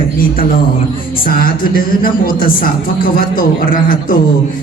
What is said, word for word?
นี้ตลอดสาธุเด้อนะโมตัสสะภะคะวะโตอะระหะโต